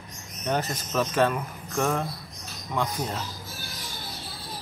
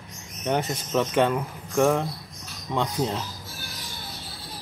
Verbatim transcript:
yang saya semprotkan ke muffnya.